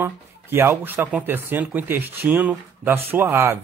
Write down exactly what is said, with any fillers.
que algo está acontecendo com o intestino da sua ave.